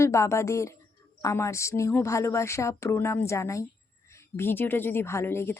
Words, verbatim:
বাবাদের আমার স্নেহ ভালোবাসা প্রণাম জানাই। ভিডিওটা যদি ভালো লেগে থাকে